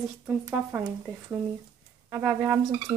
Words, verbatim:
sich drin verfangen, der Flummi. Aber wir haben es zum